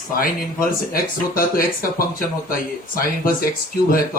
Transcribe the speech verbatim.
sine inverse x होता तो x का फंक्शन होता, ये साइन इनवर्स एक्स क्यूब है तो